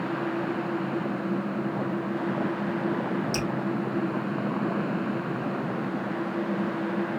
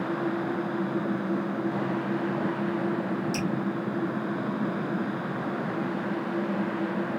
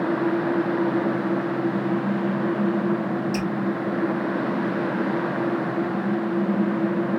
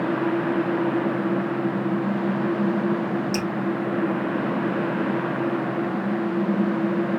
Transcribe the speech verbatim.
(no speech)